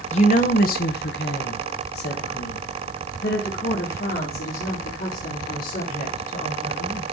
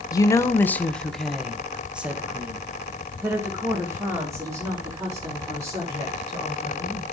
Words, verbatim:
"You know, Monsieur Fouquet," said the queen, "that at the court of France it is not the custom for a subject to offer aid.